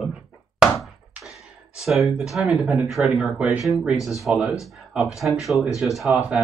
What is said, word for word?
So the time-independent Schrödinger equation reads as follows. Our potential is just half m